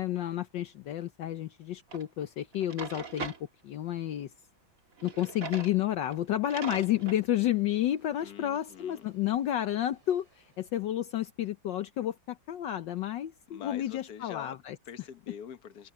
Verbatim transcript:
na na frente dela, disse: "Ai, gente, desculpa, eu sei que eu me exaltei um pouquinho, mas não consegui ignorar. Vou trabalhar mais em dentro de mim para nas próximas. N Uhum. não garanto essa evolução espiritual de que eu vou ficar calada, mas vou Mas medir as você já palavras." percebeu o importante